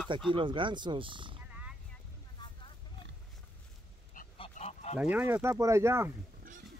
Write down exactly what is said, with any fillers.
Hasta aquí los gansos. La ñaña está por allá.